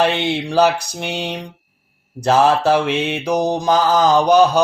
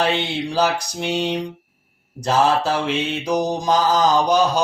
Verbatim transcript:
ऐं लक्ष्मीं जातवेदो मावह।